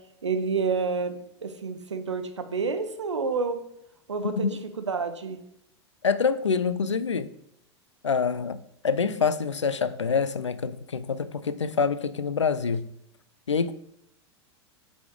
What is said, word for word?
ele é, assim, sem dor de cabeça ou eu, ou eu vou ter Uhum. dificuldade? É tranquilo, inclusive, ah, é bem fácil de você achar peça, mecânico que encontra, porque tem fábrica aqui no Brasil. E aí,